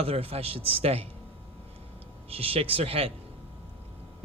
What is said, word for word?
Mother, if I should stay. She shakes her head.